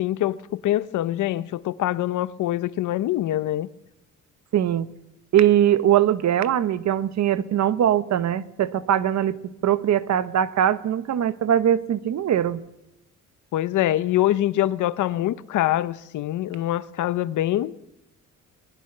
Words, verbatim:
assim que eu fico pensando, gente, eu tô pagando uma coisa que não é minha, né? Sim. E o aluguel, amiga, é um dinheiro que não volta, né? Você tá pagando ali pro proprietário da casa e nunca mais você vai ver esse dinheiro. Pois é, e hoje em dia o aluguel tá muito caro, sim, numas casas bem